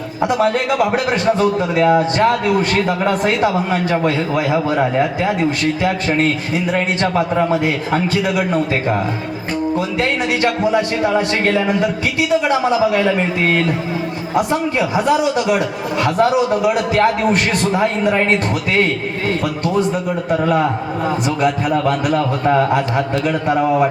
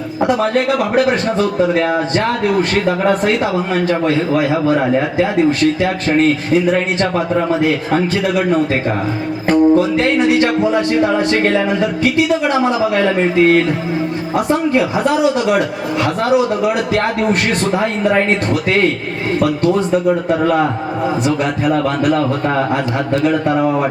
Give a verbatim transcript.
आता माझ्या एका भाबड्या प्रश्नाचं उत्तर द्या. ज्या दिवशी दगडासहित अभंगांच्या वह्या वर आल्या त्या दिवशी त्या क्षणी इंद्रायणीच्या पात्रामध्ये आणखी दगड नव्हते का? कोणत्याही नदीच्या खोलाशी तळाशी गेल्यानंतर किती दगड आम्हाला बघायला मिळतील? असंख्य, हजारो दगड. हजारो दगड त्या दिवशी सुद्धा इंद्रायणीत होते, पण तोच दगड तरला जो गाथ्याला बांधला होता. आज हा दगड तरावा